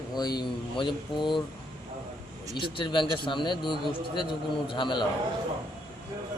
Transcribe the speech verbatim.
ওই মজিমপুর স্টেট ব্যাংকের সামনে দুই গোষ্ঠীতে যে কোনো ঝামেলা হয়।